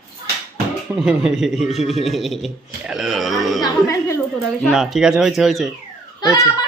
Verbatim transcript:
না ঠিক আছে, হয়েছে হয়েছে হয়েছে।